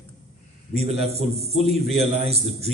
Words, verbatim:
we will have full, fully realized the dream